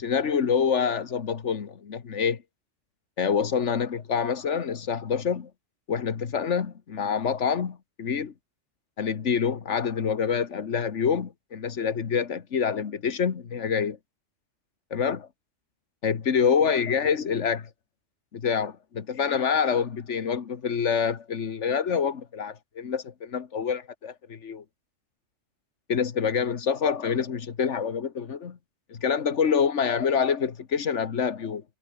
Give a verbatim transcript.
السيناريو اللي هو ظبطه لنا ان احنا ايه، آه، وصلنا هناك القاعة مثلا الساعة حداشر، واحنا اتفقنا مع مطعم كبير هنديله عدد الوجبات قبلها بيوم، الناس اللي هتدينا تأكيد على الانفيتيشن ان هي جاية. تمام. هيبتدي هو يجهز الأكل بتاعه، اتفقنا معاه على وجبتين، وجبة في ال- في الغداء ووجبة في العشاء، لأن الناس هتبقى مطولة لحد آخر اليوم. في ناس تبقى جاية من سفر، ففي ناس مش هتلحق وجبات الغداء. الكلام ده كله هم هيعملوا عليه فيريفيكيشن قبلها بيوم،